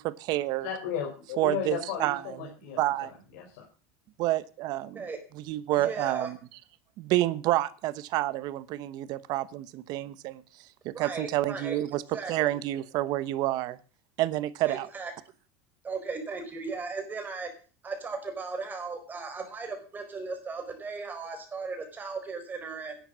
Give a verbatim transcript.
prepared That real, for real, this that's what it's time like, yeah, by time. Yes, sir. what um, Okay. you were Yeah. um, being brought as a child, everyone bringing you their problems and things, and your cousin Right. telling you Right. it was preparing Exactly. you for where you are, and then it cut out. Exactly. Okay. Thank you. Yeah. And then I I talked about how uh, I might have mentioned this the other day. How I started a child care center and